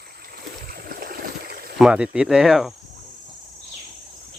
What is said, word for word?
มาติดๆแล้ว